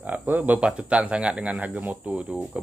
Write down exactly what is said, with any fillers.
apa berpatutan sangat dengan harga motor tu.